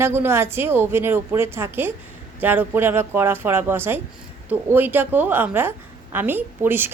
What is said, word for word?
গুলো আছে ওভেনের ওপরে থাকে, যার উপরে আমরা কড়া ফড়া বসাই, তো ওইটাকেও আমরা আমি পরিষ্কার